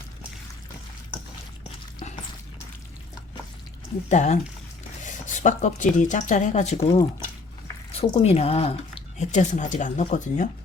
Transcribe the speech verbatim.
일단 수박 껍질이 짭짤해가지고 소금이나 액젓은 아직 안 넣었거든요.